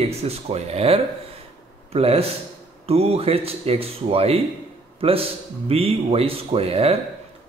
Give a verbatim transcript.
x square plus two h x y plus by square